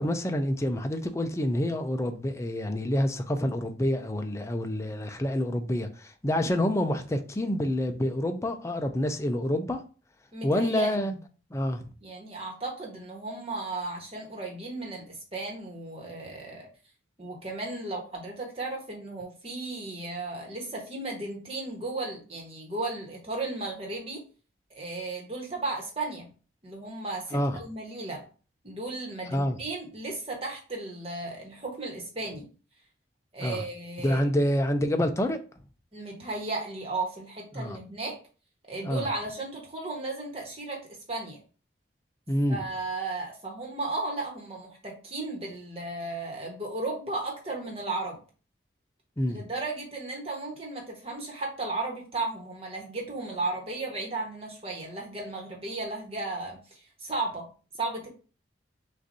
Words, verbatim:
مثلا انت لما حضرتك قلتي ان هي اوروبيه، يعني ليها الثقافه الاوروبيه او ال او ال- الاخلاق الاوروبيه، ده عشان هم محتكين بال- باوروبا، اقرب ناس الى اوروبا، ولا؟ متهيألي. اه. يعني اعتقد ان هم عشان قريبين من الاسبان و... وكمان لو حضرتك تعرف انه في لسه في مدينتين جوه ال- يعني جوه الاطار المغربي، آه، دول تبع اسبانيا، اللي هم سيبتا اه. ومليلة. دول اه. مدينتين لسه تحت ال- الحكم الاسباني. اه. دول آه، عند عند جبل طارق. متهيألي اه في الحتة اللي اه. هناك. آه، دول اه. علشان تدخلهم لازم تأشيرة اسبانيا. ف... امم. فهم اه لا هم محتكين بال... بأوروبا أكتر من العرب، امم. لدرجة ان انت ممكن ما تفهمش حتى العربي بتاعهم. هم لهجتهم العربية بعيدة عننا شوية، اللهجة المغربية لهجة صعبة صعبة